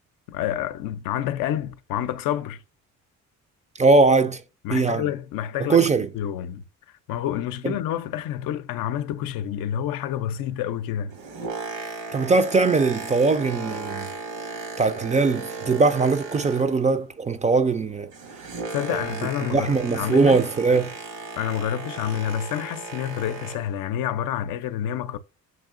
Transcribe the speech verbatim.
آه، انت عندك قلب وعندك صبر. اه عادي. ايه يا محتاج عم؟ لك محتاج لك وكشري. يوم. ما هو المشكله ان هو في الاخر هتقول انا عملت كشري، اللي هو حاجه بسيطه قوي كده. انت بتعرف تعمل الطواجن بتاعت اللي هي بتتباع في محلات الكشري برضو، اللي هي تكون طواجن تصدق انا فعلا ما اللحمه جربتش المفرومه اعملها. والفراخ؟ انا ما جربتش اعملها، بس انا حاسس ان هي طريقتها سهله، يعني هي عباره عن ايه غير ان هي مكرونه